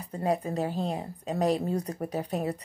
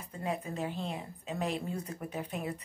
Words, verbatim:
castanets in their hands and made music with their fingertips.